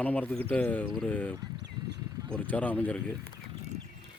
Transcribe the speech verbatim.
பனை மரத்துக்கிட்ட ஒரு ஒரு சேரம் அமைஞ்சிருக்கு.